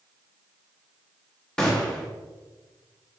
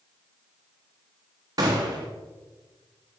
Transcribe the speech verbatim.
(no speech)